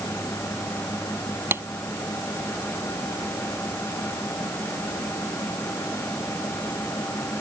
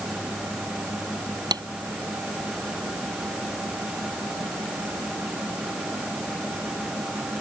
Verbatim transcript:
(no speech)